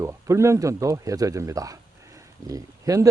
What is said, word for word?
불명전도 해줘줍니다. 이 현대